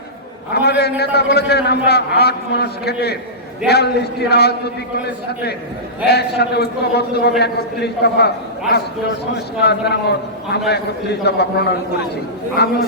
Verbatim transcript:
আমাদের নেতা বলেছেন আমরা আট মাস খেটে বিয়াল্লিশটি রাজনৈতিক দলের সাথে একসাথে ঐক্যবদ্ধভাবে একত্রিশ দফা রাষ্ট্র সংস্কার নামক আমরা একত্রিশ দফা প্রণয়ন করেছি।